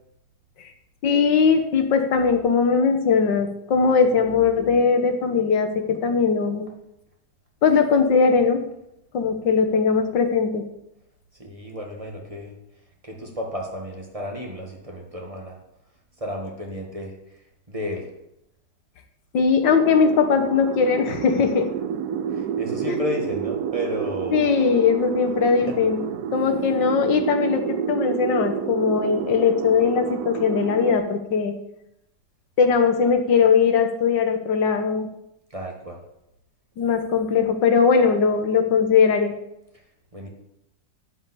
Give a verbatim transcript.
Sí, sí, pues también como me mencionas, como ese amor de, de familia hace que también lo, pues lo considere, ¿no? Como que lo tengamos presente. Sí, igual me imagino que, que tus papás también estarán igual, y también tu hermana estará muy pendiente de él. Sí, aunque mis papás no quieren. Eso siempre dicen, ¿no? Pero Sí, eso siempre dicen, como que no, y también lo que tú mencionabas, como el, el hecho de la situación de la vida, porque digamos, si me quiero ir a estudiar a otro lado, tal cual. es más complejo, pero bueno, lo, lo consideraré. Bueno,